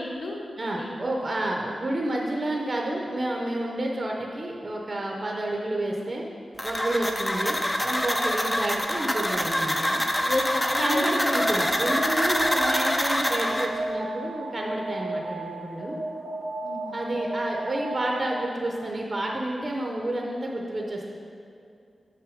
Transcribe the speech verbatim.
ఇల్లు ఆ! ఓ ఆ! గుడి మధ్యలో అని కాదు. మేము మేముండే చోటకి ఒక పది అడుగులు వేస్తే ఒక గుడి వస్తుంది. ఇంకొక ఇల్లు దాటితే ఇంకో గుడి ఉందనమాట. కనబడుతూ ఉంటుంది. రెండు గుళ్ళు సాయంత్రం బయటకొచ్చినప్పుడు కనబడతాయనమాట రెండు గుళ్ళు. హుహు. అది ఆహ్, ఈ పాట గుర్తుకొస్తుంది. ఈ పాట వింటే మా ఊరంతా గుర్తుకొచ్చేస్తుంది.